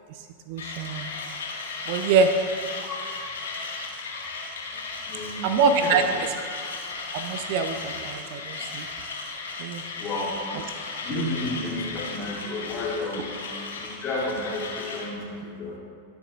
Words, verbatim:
the situation. But yeah, I'm more of a night person. I'm mostly awake at night. I don't sleep. So yeah. Wow. Do you believe in at night, or why, or is there an organization you think that?